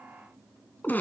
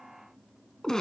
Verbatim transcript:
(no speech)